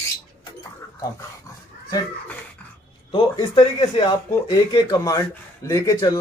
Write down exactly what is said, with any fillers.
Set. तो इस तरीके से आपको एक एक कमांड लेके चलना